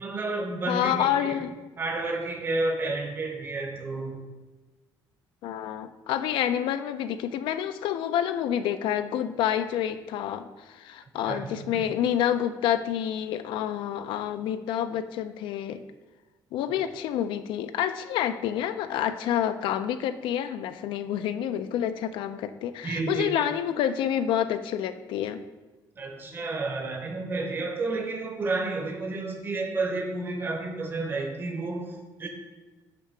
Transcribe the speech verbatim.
मतलब हाँ। बंदी और हार्ड वर्किंग है और टैलेंटेड भी है तो। हाँ, अभी एनिमल में भी दिखी थी मैंने उसका वो वाला मूवी देखा है गुड बाय जो एक था अच्छा। अ, जिसमें नीना गुप्ता थी अ, अ, अमिताभ बच्चन थे। वो भी अच्छी मूवी थी अच्छी एक्टिंग है अच्छा काम भी करती है हम ऐसा नहीं बोलेंगे बिल्कुल अच्छा काम करती है। जी जी। मुझे रानी मुखर्जी भी बहुत अच्छी लगती है। अच्छा, रानी मुखर्जी अब तो लेकिन वो पुरानी हो गई। मुझे उसकी एक एक मूवी काफी पसंद आई थी, वो जो